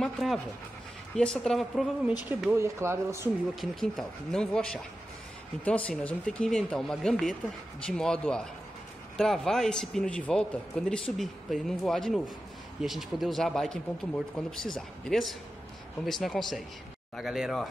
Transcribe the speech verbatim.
uma trava. E essa trava provavelmente quebrou e, é claro, ela sumiu aqui no quintal. Não vou achar. Então assim, nós vamos ter que inventar uma gambeta de modo a travar esse pino de volta quando ele subir, para ele não voar de novo. E a gente poder usar a bike em ponto morto quando precisar, beleza? Vamos ver se nós consegue. Tá, galera, ó.